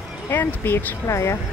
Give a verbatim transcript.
and beach playa.